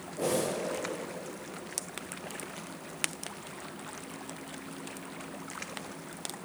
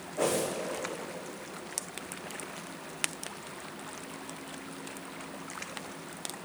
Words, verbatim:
(no speech)